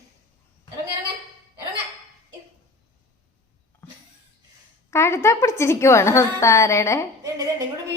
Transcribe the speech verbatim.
കഴുത പിടിച്ചിരിക്കുവാണ് താരയുടെ.